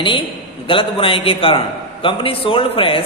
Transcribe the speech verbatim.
यानी गलत बुनाई के कारण। Company sold fresh